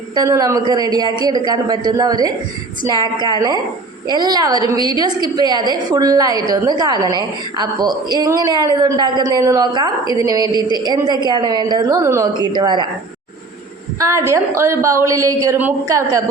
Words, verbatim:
പെട്ടെന്ന് നമുക്ക് റെഡിയാക്കി എടുക്കാൻ പറ്റുന്ന ഒരു സ്നാക്കാണ്. എല്ലാവരും വീഡിയോ സ്കിപ്പ് ചെയ്യാതെ ഫുള്ളായിട്ടൊന്ന് കാണണേ. അപ്പോൾ എങ്ങനെയാണ് ഇത് ഉണ്ടാക്കുന്നതെന്ന് നോക്കാം. ഇതിന് വേണ്ടിയിട്ട് എന്തൊക്കെയാണ് വേണ്ടതെന്ന് ഒന്ന് നോക്കിയിട്ട് വരാം. ആദ്യം ഒരു ബൗളിലേക്ക് ഒരു മുക്കാൽ കപ്പ്